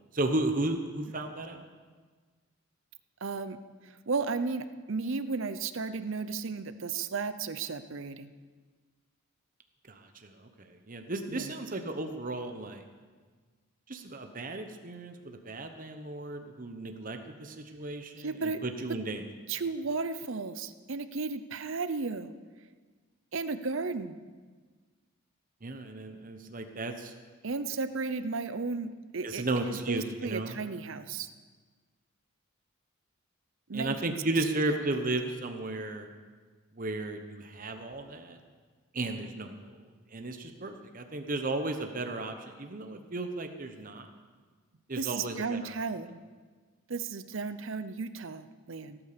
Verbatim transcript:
So who who who found that out? Um, well, I mean, me, when I started noticing that the slats are separating. Gotcha, okay. Yeah, this this Yeah. sounds like a overall, like, just about a bad experience with a bad landlord who neglected the Yeah, situation but and I put you but in danger. two waterfalls and a gated patio and a garden Yeah, and then and it's like that's and separated my own it it's it no it was excuse, you basically a know? tiny house. And I think you deserve to live nineteen sixty. somewhere where you have all that and there's no mold, and it's just perfect. I think there's always a better option, even though it feels like there's not, there's This is always a better option. downtown. This is downtown Utah land.